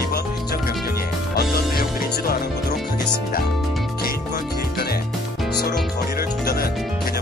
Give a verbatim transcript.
이번 행정명령에 어떤 내용들인지도 알아보도록 하겠습니다. 개인과 개인 간에 서로 거리를 둔다는 개념